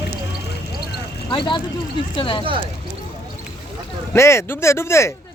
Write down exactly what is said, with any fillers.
নে ডুব দে ডুব দে